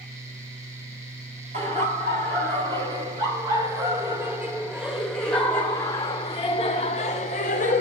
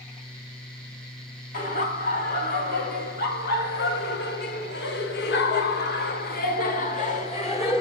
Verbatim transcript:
(no speech)